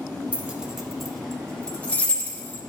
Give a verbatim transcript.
(no speech)